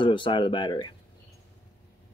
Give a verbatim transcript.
Positive side of the battery.